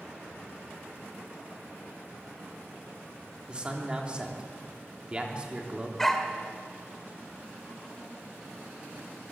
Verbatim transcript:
The sun now set. The atmosphere glows.